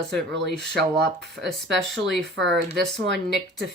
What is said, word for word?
doesn't really show up, especially for this one, Nick